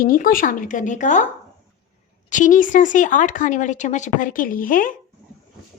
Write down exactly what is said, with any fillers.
चीनी को शामिल करने का। चीनी इस तरह से आठ खाने वाले चम्मच भर के लिए है।